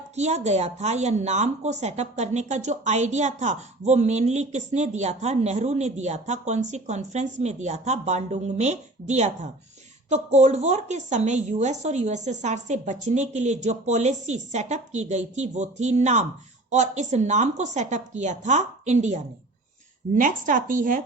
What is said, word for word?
किया गया था या नाम को सेटअप करने का जो आइडिया था वो मेनली किसने दिया था? नेहरू ने दिया था। कौन सी कॉन्फ्रेंस में दिया था? बांडुंग में दिया था। तो कोल्ड वॉर के समय यूएस और यूएसएसआर से बचने के लिए जो पॉलिसी सेटअप की गई थी वो थी नाम, और इस नाम को सेटअप किया था इंडिया ने। नेक्स्ट आती है